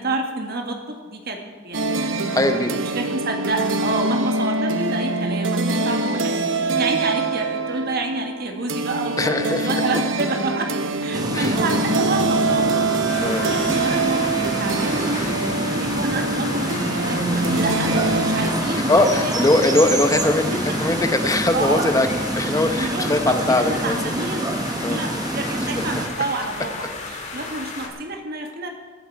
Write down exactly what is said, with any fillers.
تعرف إنها بطّة دي كانت يعني حاجة جديدة. مش كانت مصدّقة آه، مهما صوّرت لها تقول لي: "ده أي كلام ما لكيش دعوة بكل حاجة." يا عيني عليك يا تقول بقى: "يا عيني عليك يا جوزي بقى." آه، اللي هو اللي هو اللي هو خايفة منِّك، خايفة منِّك هتبوّظي الأكل، اللي هو مش خايفة على تعبِك بس. آه. إحنا مش ناقصين إحنا فينا